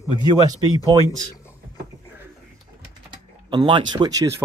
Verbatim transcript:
with U S B points and light switches for